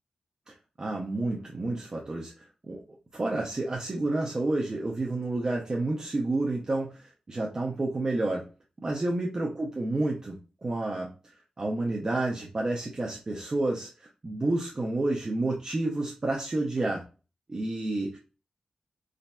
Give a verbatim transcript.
Ah, muito, muitos fatores. O fora a se a segurança hoje, eu vivo num lugar que é muito seguro, então já está um pouco melhor. Mas eu me preocupo muito com a a humanidade, parece que as pessoas buscam hoje motivos para se odiar. E